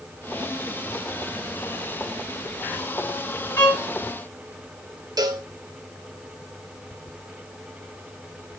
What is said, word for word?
(no speech)